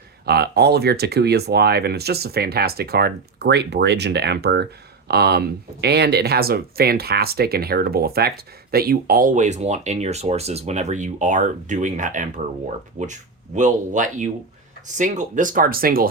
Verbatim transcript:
Uh, all of your Takui is live, and it's just a fantastic card. Great bridge into Emperor. Um, and it has a fantastic inheritable effect that you always want in your sources whenever you are doing that Emperor Warp, which will let you single... This card single